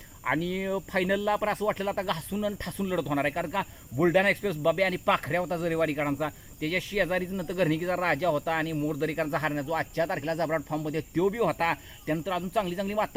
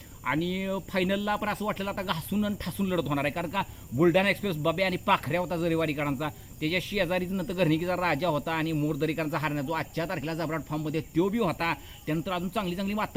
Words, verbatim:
आणि फायनलला पण असं वाटलेलं आता घासून आणि ठासून लढत होणार आहे, कारण का बुलढाणा एक्सप्रेस बब्या आणि पाखऱ्या होता जरेवाडीकरांचा, त्याच्या शेजारीच नंतर घरणिकीचा राजा होता आणि मोरदरीकरांचा हरण्या जो आजच्या तारखेला जबराट फॉर्ममध्ये तो बी होता. त्यानंतर अजून चांगली चांगली मात्र